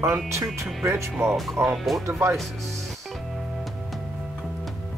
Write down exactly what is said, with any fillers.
Antutu benchmark on both devices.